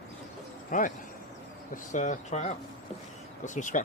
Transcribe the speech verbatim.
Right, let's uh, try it out. Got some scrap